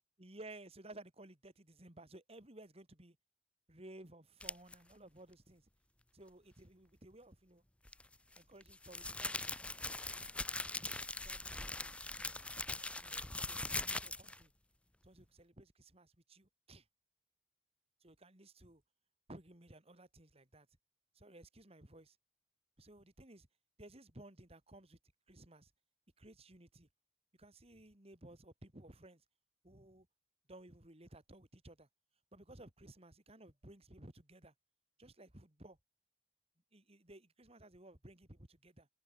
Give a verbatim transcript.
Yeah, so that's why they call it Dirty December. So everywhere is going to be rave or fun and all of all those things. So it's a, it's a way of you know encouraging tourism. That's why people are traveling you know to come into your country to want to celebrate Christmas with you. So it can lead to pilgrimage and other things like that. Sorry, excuse my voice. So the thing is, there's this bonding that comes with Christmas. It creates unity. You can see neighbors or people or friends who don't even relate at all with each other. But because of Christmas, it kind of brings people together, just like football. It, it, the, Christmas has a way of bringing people together.